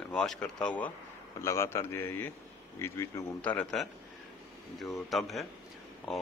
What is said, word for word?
Wash करता हुआ लगातार जो है ये बीच बीच में घूमता रहता है जो टब है।